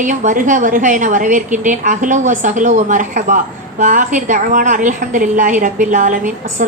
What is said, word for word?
வருக வருக என வரவேற்கின்றேன். அஹ்லோ வ சஹ்லோ வ மர்ஹபா. வ ஆகிர் தஅவானா அல்ஹம்துலில்லாஹி ரப்பில் ஆலமீன்.